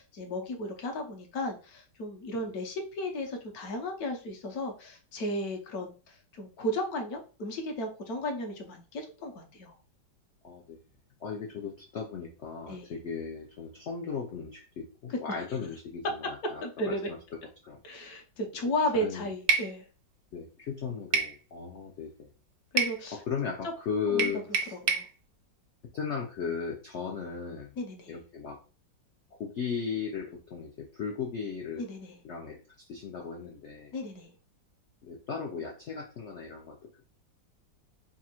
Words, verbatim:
이제 먹이고 이렇게 하다 보니까 좀 이런 레시피에 대해서 좀 다양하게 할 수 있어서 제 그런 좀 고정관념? 음식에 대한 고정관념이 좀 많이 깨졌던 것 같아요. 아 네. 아 이게 저도 듣다 보니까 네. 되게 저는 처음 들어본 음식도 있고 뭐 그쵸. 알던 음식이지만 아까 네네네. 말씀하셨던 것처럼 이제 조합의 다른 차이. 예. 네 퓨전으로 아 네네. 그래서 어 그러면 약간 직접 먹으니까 그 그렇더라고요. 베트남 그 전은 네네네. 이렇게 막 고기를 보통 이제 불고기를 네네네. 이랑 같이 드신다고 했는데 네네네. 네 따로 뭐 야채 같은 거나 이런 것도 그